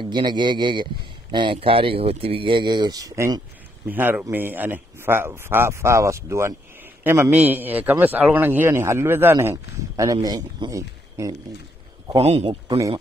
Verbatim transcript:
gina geegege kaariga hotibi geegege en mihar me ane fa fa fa was duan ema me kames algonan hiyani halweda ne ane me konun huttune